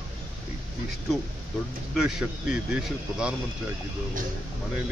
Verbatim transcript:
ಇಷ್ಟು ದೊಡ್ಡ ಶಕ್ತಿ ದೇಶದ ಪ್ರಧಾನಮಂತ್ರಿ ಆಗಿದ್ದವರು ಮನೆಯಲ್ಲಿ